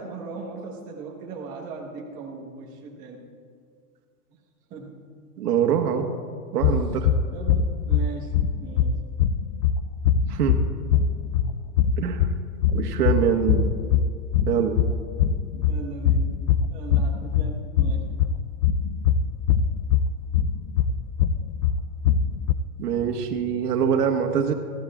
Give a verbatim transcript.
مرة مرة استدعوا كده وقعدوا على الدكة ومشوا تاني. لو روحوا روحوا المنتخب. ماشي ماشي. مش فاهم يعني. يلا يلا بينا. يلا هتفهم. ماشي. ماشي. هل هو لاعب معتزل؟